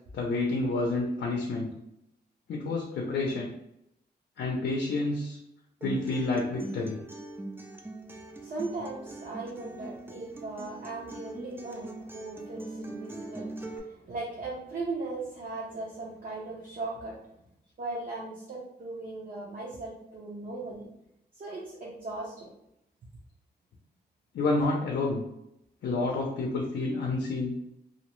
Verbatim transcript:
The waiting wasn't punishment, it was preparation, and patience will feel like victory. Sometimes I wonder if uh, I'm the only one who feels invisible. Like everyone else has uh, some kind of shortcut while I'm stuck proving uh, myself to no one. So it's exhausting. You are not alone. A lot of people feel unseen